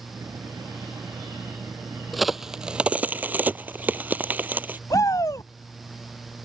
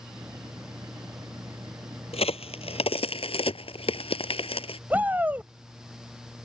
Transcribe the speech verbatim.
(no speech)